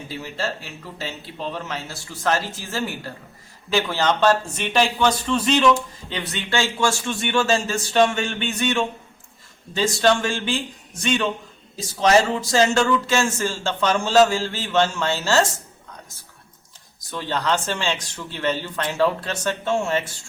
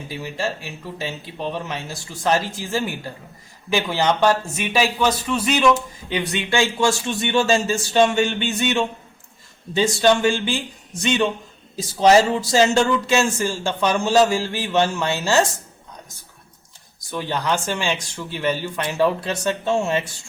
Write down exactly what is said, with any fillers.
Centimetre into ten की power minus two, सारी चीजें मीटर में। देखो यहाँ पर zeta equals to zero, if zeta equals to zero then this term will be zero, this term will be zero, square root से under root cancel, the formula will be one minus are square. सो यहां से मैं x to की value find out कर सकता हूँ, x